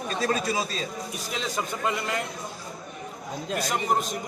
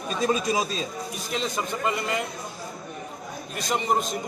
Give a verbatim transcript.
कितनी बड़ी चुनौती है? इसके लिए सबसे पहले मैं विश्व गुरु